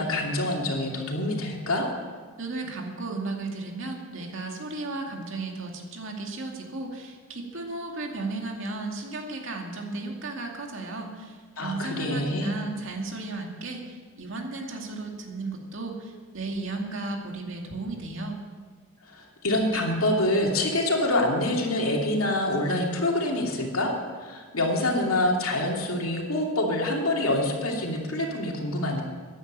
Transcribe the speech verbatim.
감정 안정에 더 도움이 될까? 눈을 감고 음악을 들으면 뇌가 소리와 감정에 더 집중하기 쉬워지고 깊은 호흡을 병행하면 신경계가 안정돼 효과가 커져요. 아, 명상 그래? 음악이나 자연 소리와 함께 이완된 자세로 듣는 것도 뇌 이완과 몰입에 도움이 돼요. 이런 방법을 체계적으로 안내해주는 앱이나 온라인 프로그램이 있을까? 명상음악, 자연소리, 호흡법을 한 번에 연습할 수 있는 플랫폼이 궁금하네.